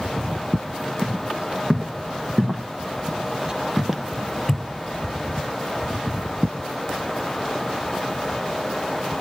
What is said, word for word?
(no speech)